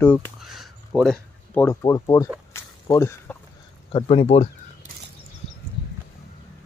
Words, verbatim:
Duke போடு போடு போடு போடு போடு கட் பண்ணி போடு.